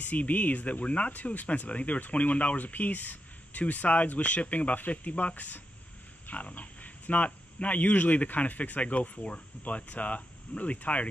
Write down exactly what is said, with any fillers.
C Bs that were not too expensive. I think they were twenty-one dollars a piece. Two sides with shipping, about fifty bucks. I don't know. It's not not usually the kind of fix I go for, but uh, I'm really tired.